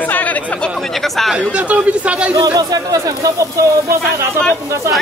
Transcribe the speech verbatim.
Saya kan ikut potong aja ke saya. Udah tahu bisa kayak gitu. Mau saya mau saya mau saya mau saya nggak mau nggak saya.